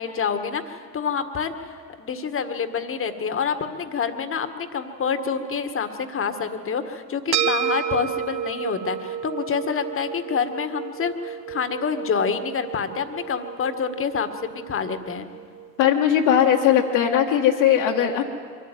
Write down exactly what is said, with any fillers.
जाओगे ना तो वहाँ पर डिशेस अवेलेबल नहीं रहती है और आप अपने घर में ना अपने कंफर्ट जोन के हिसाब से खा सकते हो, जो कि बाहर पॉसिबल नहीं होता है। तो मुझे ऐसा लगता है कि घर में हम सिर्फ खाने को एंजॉय ही नहीं कर पाते, अपने कंफर्ट जोन के हिसाब से भी खा लेते हैं। पर मुझे बाहर ऐसा लगता है ना कि जैसे अगर हम